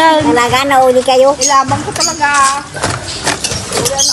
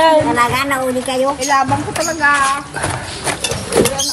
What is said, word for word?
Talaga, nauli kayo. Ilabang ko talaga.